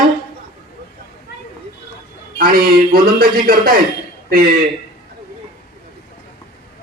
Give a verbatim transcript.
आणि गोलंदाजी करतायत ते